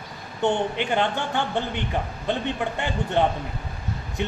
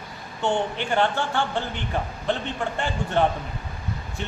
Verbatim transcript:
तो एक राजा था बल्लवी का, बल्लवी पड़ता है गुजरात में।